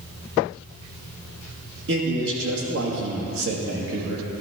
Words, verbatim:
It is just like you, said Vancouver.